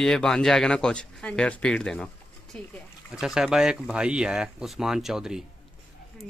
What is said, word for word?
ये बन जाएगा ना कुछ फिर स्पीड देना। ठीक है। अच्छा साहबा एक भाई है उस्मान चौधरी,